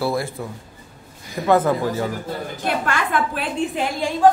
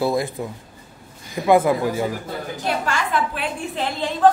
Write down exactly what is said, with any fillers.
todo esto. ¿Qué pasa, pues, diablo? ¿Qué pasa, pues? Dice él, y ahí va